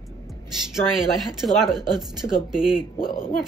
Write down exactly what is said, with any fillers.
strain, like took a lot of uh, took a big what, what